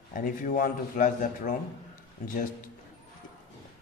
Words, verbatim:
And if you want to flash that ROM, just